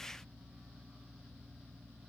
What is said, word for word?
(no speech)